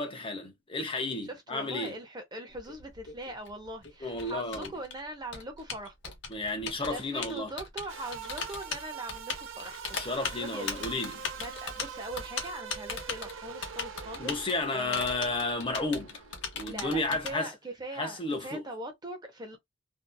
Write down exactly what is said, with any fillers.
دلوقتي حالا الحقيني شفت اعمل والله ايه؟ الح... الحظوظ بتتلاقى والله. والله حظكم ان انا اللي عامل لكم فرحكم. يعني شرف لينا والله. دكتور حظكم ان انا اللي عامل لكم فرحكم. شرف لينا والله. قولي لي بص، اول حاجه انا مش عايزاك تقلق خالص خالص خالص. بصي انا مرعوب والدنيا عارف حاسس حاسس ان كفايه توتر في